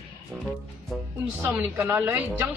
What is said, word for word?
Unsa man ni kanalay, junk